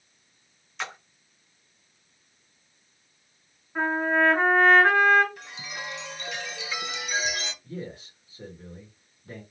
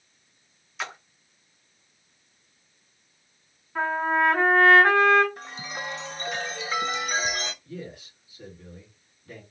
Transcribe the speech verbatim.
Yes, said Billy.